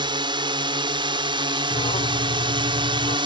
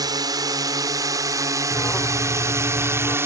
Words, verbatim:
(no speech)